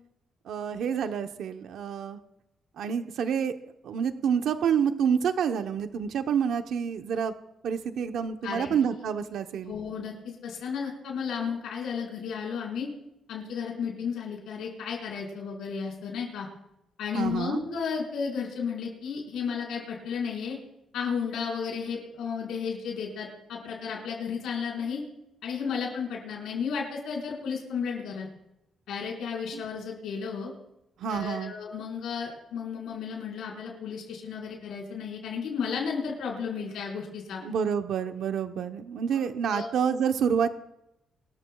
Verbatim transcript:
अ, हे झालं असेल अ, आणि सगळे म्हणजे तुमचं पण मग तुमचं काय झालं? म्हणजे तुमच्या पण मनाची जरा परिस्थिती एकदम तुम्हाला पण अरे! धक्का बसला असेल? हो, नक्कीच बसला ना धक्का मला. मग काय झालं घरी आलो आम्ही. आमची घरात मीटिंग झाली, की "अरे काय करायचं?" वगैरे असं नाही का. आणि हां, हां. मग अ, ते घरचे म्हटले, की "हे मला काही पटलेलं नाहीये. हा हुंडा वगैरे हे अ, दहेज जे देतात, हा प्रकार आपल्या घरी चालणार नाही आणि हे मला पण पटणार नाही. मी वाटल्यास तर याच्यावर पोलिस कंप्लेंट करेल." डायरेक्ट ह्या विषयावर जर केलं, हां, तर हां. अ, मग अ, मग मग मम्मीला म्हटलं, "आपल्याला पोलिस स्टेशन वगैरे करायचं नाहीये, कारण की मला नंतर प्रॉब्लेम येईल त्या गोष्टीचा." बरोबर, बरोबर. म्हणजे मग अ नातं जर सुरुवात